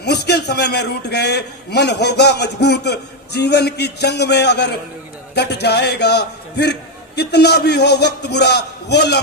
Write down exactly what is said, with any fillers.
मुश्किल समय में रूठ गए, मन होगा मजबूत। जीवन की जंग में अगर डट जाएगा, फिर कितना भी हो वक्त बुरा वो